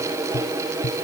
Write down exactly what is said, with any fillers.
(no speech)